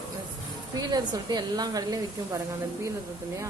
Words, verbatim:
Peeler சொல்லிட்டு எல்லா கடையிலையும் விற்கும் பாருங்கள். அந்த பீலர் இருக்கு இல்லையா,